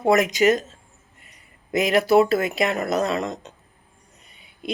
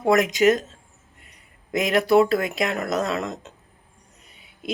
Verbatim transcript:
പൊളിച്ച് വെയിലത്തോട്ട് വയ്ക്കാനുള്ളതാണ്.